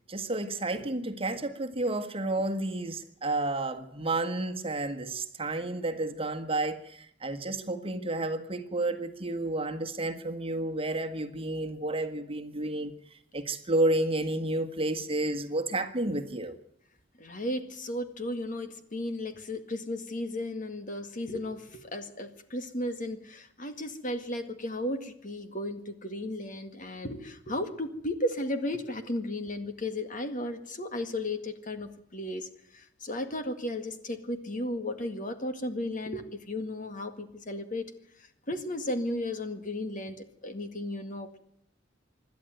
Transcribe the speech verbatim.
Just so exciting to catch up with you after all these uh, months and this time that has gone by. I was just hoping to have a quick word with you, understand from you where have you been, what have you been doing, exploring any new places, what's happening with you. Right, so true. You know, it's been like se- Christmas season and the season of, as of Christmas, and I just felt like, okay, how would it be going to Greenland and how do people celebrate back in Greenland? Because it, I heard it's so isolated kind of a place. So I thought, okay, I'll just check with you. What are your thoughts on Greenland? If you know how people celebrate Christmas and New Year's on Greenland, if anything you know.